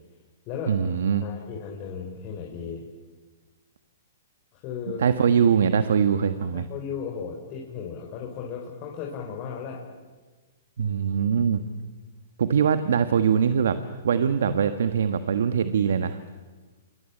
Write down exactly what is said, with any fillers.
แล้วแบอืบม อ่ะอีกอันหนึ่งเพลงไหนดีคือ Die for you เนี่ย Die for you เคยฟังไหม ไอ โฟร์ ยู โอ้โหติดหูแล้วก็ทุกคนก็ต้องเคยฟังมาบ้างแล้วแหละอืมผมพี่ว่า Die for you นี่คือแบบวัยรุ่นแบบวัยเป็นเพลงแบบวัยรุ่นเทสดีเลยนะ